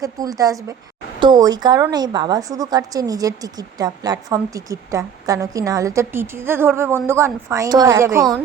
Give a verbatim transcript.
তুলতে আসবে। তো ওই কারণেই বাবা শুধু কাটছে নিজের টিকিটটা, প্ল্যাটফর্ম টিকিটটা, কেন কি না হলে তো টিটিতে ধরবে বন্ধুগণ, ফাইন হয়ে যাবে।